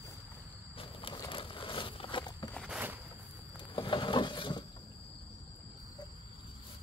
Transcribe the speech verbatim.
(no speech)